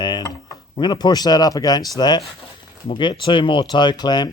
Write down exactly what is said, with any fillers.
And we're going to push that up against that. We'll get two more toe clamps